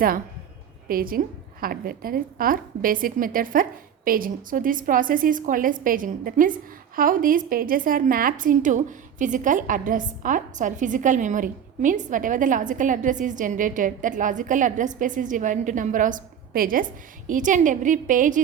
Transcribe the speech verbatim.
the paging hardware. That is our basic method for paging. So this process is called as paging. That means how these pages are mapped into physical address or sorry physical memory. Means whatever the logical address is generated, that logical address space is divided into number of pages. Each and every page is